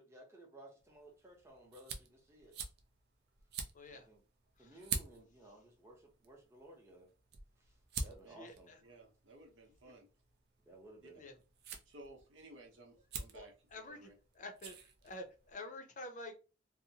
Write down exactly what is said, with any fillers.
Yeah, I could have brought you to my little church home, brother, so you can see it. Oh yeah. Commune and you know just worship worship the Lord together. That'd been awesome. Yeah, that would have been fun. That would have been. Yeah. So, anyways, I'm I'm back. Every every, every time I